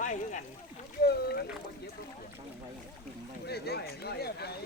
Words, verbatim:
ไปด้วยกัน